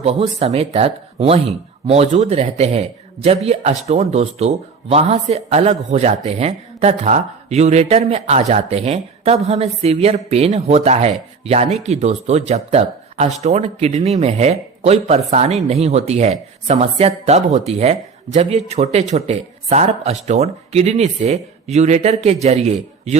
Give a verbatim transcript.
बहुत समय तक वहीं मौजूद रहते हैं। जब ये स्टोन दोस्तों वहां से अलग हो जाते हैं तथा यूरेटर में आ जाते हैं तब हमें सीवियर पेन होता है। यानी कि दोस्तों जब तक स्टोन किडनी में है कोई परेशानी नहीं होती है। समस्या तब होती है जब ये छोटे छोटे शार्प स्टोन किडनी से यूरेटर के जरिए